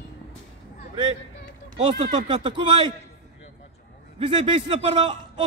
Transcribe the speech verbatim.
Остра топка, атакувай! Влизай, бей си на първа!